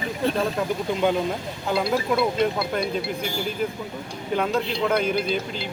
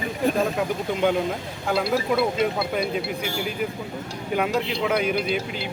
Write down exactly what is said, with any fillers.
చాలా పెద్ద కుటుంబాలు ఉన్నాయి, వాళ్ళందరికీ కూడా ఉపయోగపడతాయని చెప్పేసి తెలియజేసుకుంటూ వీళ్ళందరికీ కూడా ఈరోజు ఏపీ